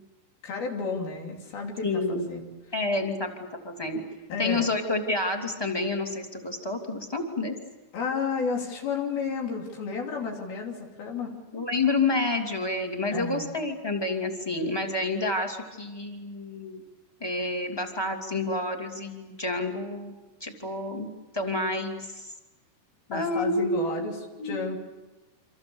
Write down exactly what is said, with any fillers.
O cara é bom, né? Sabe o que ele tá Sim. fazendo. É, ele sabe o que ele tá fazendo. Tem Os É. Oito Odiados também, eu não sei se tu gostou. Tu gostou desse? Ah, eu assisti, mas não lembro. Tu lembra mais ou menos a trama? Eu lembro médio ele, mas eu gostei Aham. também, assim. Mas ainda acho que é, Bastardos Inglórios e Django, tipo, estão mais. ah, Bastardos e Glórias, Django.